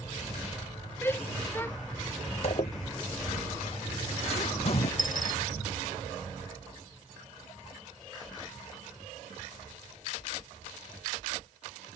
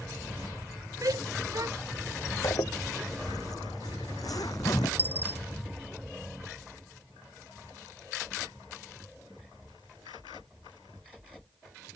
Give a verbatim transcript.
(no speech)